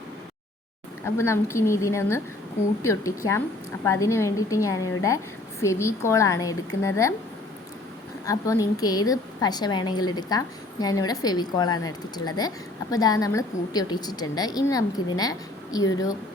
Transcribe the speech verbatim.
അപ്പോൾ നമുക്കിനി ഇതിനെ ഒന്ന് കൂട്ടി ഒട്ടിക്കാം. അപ്പോൾ അതിന് വേണ്ടിയിട്ട് ഞാനിവിടെ ഫെവിക്കോളാണ് എടുക്കുന്നത്. അപ്പോൾ നിങ്ങൾക്ക് ഏത് പശ വേണമെങ്കിലും എടുക്കാം. ഞാനിവിടെ ഫെവിക്കോളാണ് എടുത്തിട്ടുള്ളത്. അപ്പോൾ ഇതാ നമ്മൾ കൂട്ടി ഒട്ടിച്ചിട്ടുണ്ട്. ഇനി നമുക്കിതിനെ ഈ ഒരു